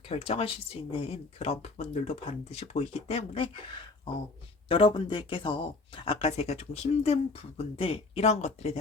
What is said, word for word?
결정하실 수 있는 그런 부분들도 반드시 보이기 때문에 어, 여러분들께서 아까 제가 조금 힘든 부분들 이런 것들에 대한